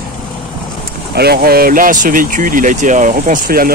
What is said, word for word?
Alors euh, là, ce véhicule, il a été euh, reconstruit à neuf.